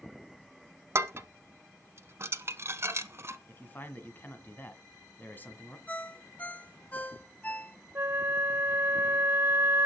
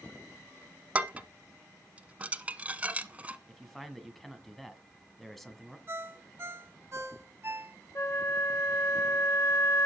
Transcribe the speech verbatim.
If you find that you cannot do that, there is something wrong.